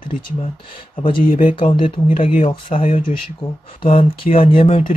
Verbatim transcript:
드리지만 아버지 예배 가운데 동일하게 역사하여 주시고 또한 귀한 예물들이